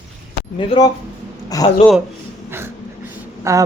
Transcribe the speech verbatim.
મિત્રો હા જો આ